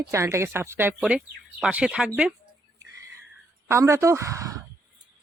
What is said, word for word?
চ্যানেলটাকে সাবস্ক্রাইব করে পাশে থাকবে। আমরা তো